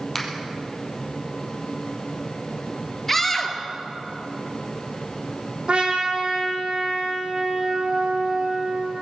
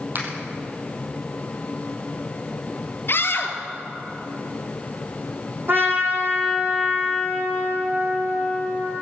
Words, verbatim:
(no speech)